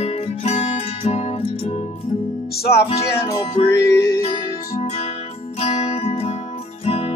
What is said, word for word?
Soft, gentle breeze